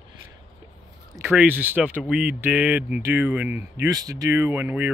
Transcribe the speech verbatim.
crazy stuff that we did and do and used to do when we